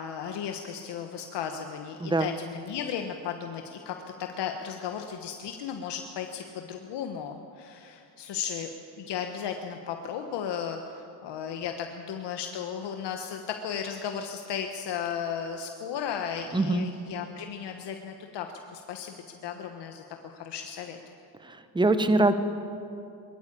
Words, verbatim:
а, резкостью высказываний и Да. дать мне время подумать, и как-то тогда разговор-то действительно может пойти по-другому. Слушай, я обязательно попробую. А, я так думаю, что у нас такой разговор состоится скоро, и Мгм. я применю обязательно эту тактику. Спасибо тебе огромное за такой хороший совет. Я очень рад